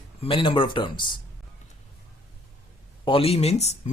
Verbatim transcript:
many number of terms. Poly means